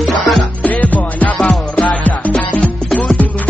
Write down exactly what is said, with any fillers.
Ebo na ba oracha. Kuturu